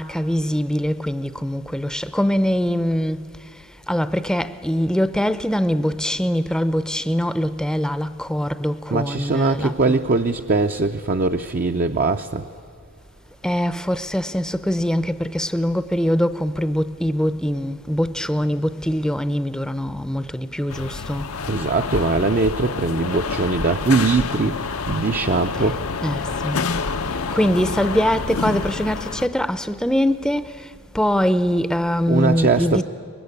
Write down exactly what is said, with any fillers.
visibile, quindi comunque lo come nei allora perché gli hotel ti danno i boccini, però il boccino l'hotel ha l'accordo con ma ci sono anche la... quelli col dispenser che fanno refill e basta. Eh, forse ha senso così, anche perché sul lungo periodo compro i, bo i, bo i boccioni, i bottiglioni, mi durano molto di più, giusto? Esatto, vai alla metro, prendi i boccioni da due litri di shampoo. Eh sì. Quindi salviette, cose per asciugarti eccetera, assolutamente. Poi um, una cesta